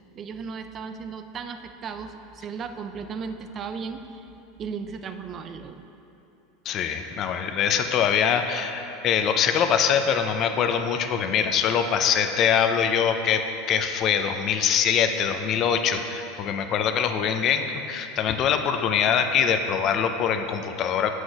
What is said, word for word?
ellos no estaban siendo tan afectados, Zelda completamente estaba bien y Link se transformaba en lobo. Sí, no, de ese todavía, eh, lo, sé que lo pasé, pero no me acuerdo mucho porque mira, eso lo pasé, te hablo yo, que, que fue dos mil siete, dos mil ocho, porque me acuerdo que lo jugué en GameCube. También tuve la oportunidad aquí de probarlo por en computadora